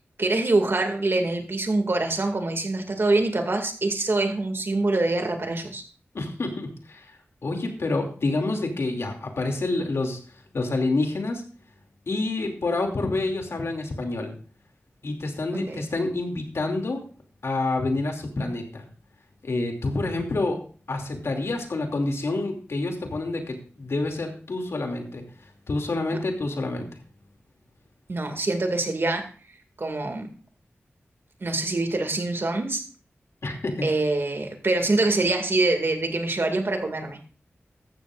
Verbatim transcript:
querés dibujarle en el piso un corazón como diciendo está todo bien y capaz eso es un símbolo de guerra para ellos. Oye, pero digamos de que ya aparecen los, los alienígenas y por A o por B ellos hablan español y te están, te Ok. están invitando a venir a su planeta. Eh, tú, por ejemplo, ¿aceptarías con la condición que ellos te ponen de que debe ser tú solamente? Tú solamente, tú solamente. No, siento que sería como, no sé si viste Los Simpsons, eh, pero siento que sería así de, de- de que me llevarían para comerme.